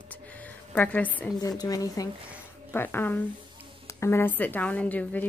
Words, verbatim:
breakfast and didn't do anything. But um, I'm going to sit down and do video.